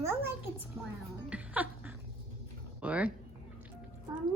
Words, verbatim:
I look like it's brown. Or? Um,